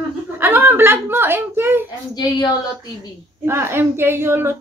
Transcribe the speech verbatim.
Ano ang vlog mo, M J? M J Yolo T V. Ah, M J Yolo